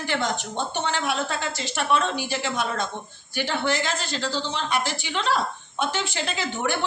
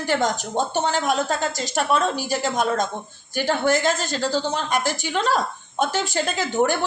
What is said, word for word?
বাঁচো, বর্তমানে ভালো থাকার চেষ্টা করো, নিজেকে ভালো রাখো। যেটা হয়ে গেছে সেটা তো তোমার হাতে ছিল না, অতএব সেটাকে ধরে